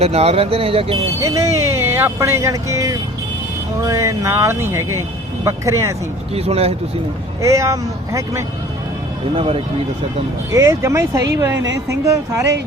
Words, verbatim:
ਨਾਲ ਰਹਿੰਦੇ ਨੇ ਜਾਂ ਕਿਵੇਂ? ਇਹ ਨਹੀਂ ਆਪਣੇ ਜਾਣ ਕਿ ਨਾਲ ਨਹੀਂ ਹੈਗੇ, ਵੱਖਰੇ ਆ ਅਸੀਂ। ਕੀ ਸੁਣਿਆ ਸੀ ਤੁਸੀਂ ਨੇ? ਇਹ ਆ ਹੈ ਕਿਵੇਂ ਇਹਨਾਂ ਬਾਰੇ ਕੀ ਦੱਸਿਆ ਤੁਹਾਨੂੰ? ਇਹ ਜਮਾਂ ਹੀ ਸਹੀ ਨੇ ਸਿੰਘ ਸਾਰੇ।